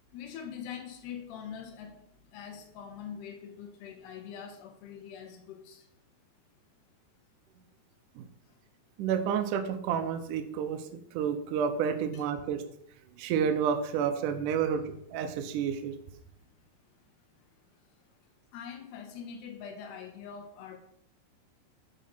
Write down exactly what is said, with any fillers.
We should design street corners at, as common where people trade ideas or freely as goods. The concept of commons echoes through cooperative markets, shared workshops, and neighborhood associations. I am fascinated by the idea of art